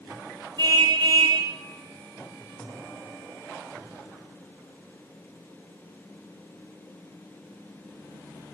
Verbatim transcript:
(no speech)